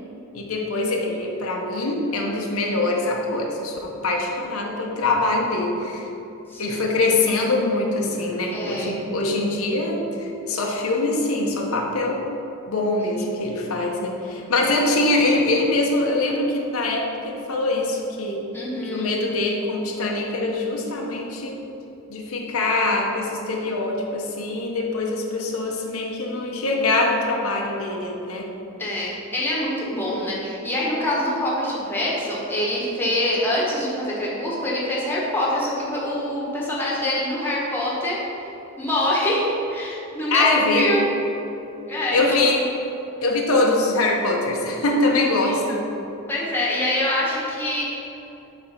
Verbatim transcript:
E depois, ele, pra mim, é um dos melhores atores. Eu sou apaixonada pelo trabalho dele. Ele foi crescendo muito, assim, né? É. Hoje, hoje em dia, só filme assim, só papel bom mesmo que ele faz, né? Mas eu tinha, ele, ele mesmo, eu lembro que na época ele falou isso, que, uhum. que o medo dele com o Titanic era justamente de ficar com esse estereótipo, assim, e depois as pessoas meio que não enxergaram o trabalho dele, né? É, ele é muito bom, né? E aí, no caso do Robert Pattinson, ele fez, antes de fazer Crepúsculo, ele fez Harry Potter, só que o, o personagem dele no Harry Potter morre no mesmo ah, filme. É, eu vi, eu vi todos os Harry Potters, também gosto. Pois é, e aí eu acho que